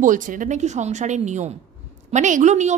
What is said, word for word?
বলছেন এটা নাকি সংসারের নিয়ম, মানে এগুলো নিয়ম